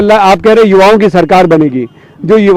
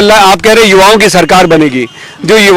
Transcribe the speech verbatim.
आप कह रहे युवाओं की सरकार बनेगी, जो